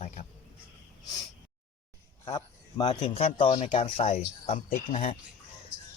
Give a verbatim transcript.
ไปครับครับมาถึงขั้นตอนในการใส่ปั๊มติ๊กนะฮะ